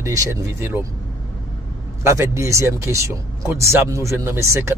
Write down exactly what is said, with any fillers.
des chaînes vite l'homme. La fait deuxième question. Côte zam nous jeunes dans mes cinquante